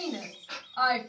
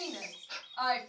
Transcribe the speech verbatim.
All right.